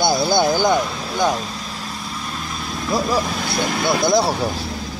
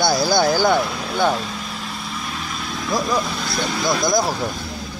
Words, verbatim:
אליי, אליי, אליי, אליי. לא, לא, לא, אתה לא יכול ככה.